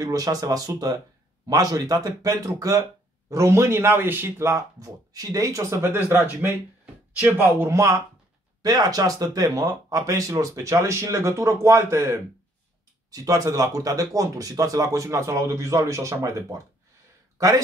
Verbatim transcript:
virgulă șase la sută majoritate pentru că românii n-au ieșit la vot. Și de aici o să vedeți, dragii mei, ce va urma pe această temă a pensiilor speciale și în legătură cu alte situații de la Curtea de Conturi, situații la Consiliul Național Audiovizualului și așa mai departe. Care